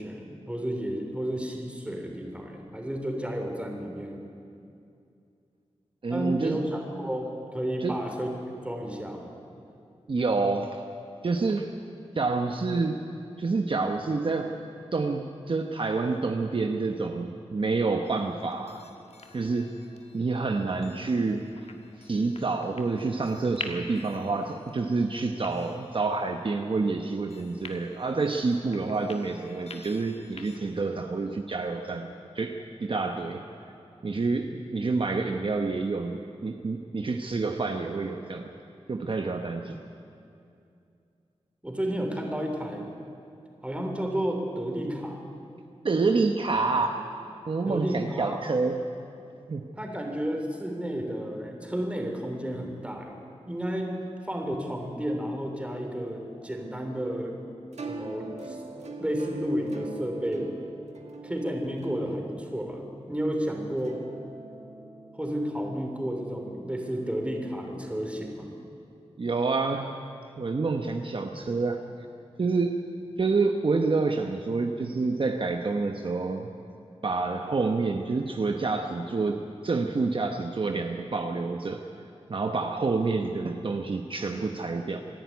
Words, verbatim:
或是野或是溪水的地方，还是就加油站里面。但你有想过可以把车装一下吗？有，就是假如是就是假如是在东就是台湾东边这种没有办法，就是你很难去洗澡或者去上厕所的地方的话，就是去找找海边或野溪或田之类的。啊，在西部的话就没什么问题，就是你去停车场或者去加油站，就一大堆。你去你去买个饮料也有，你你你去吃个饭也会有这样，就不太需要担心。我最近有看到一台，好像叫做德利卡。德利卡，我梦想小车。它感觉室内的车内的空间很大，应该放个床垫，然后加一个简单的什么类似露营的设备，可以在里面过得还不错吧？你有想过，或是考虑过这种类似德利卡的车型吗？有啊，我的梦想小车啊，就是就是我一直都有想说，就是在改装的时候，把后面就是除了驾驶座正副驾驶座两个保留着，然后把后面的东西全部拆掉。